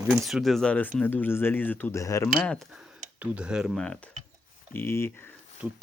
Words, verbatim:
Він сюди зараз не дуже залізе, тут гермет, тут гермет. І тут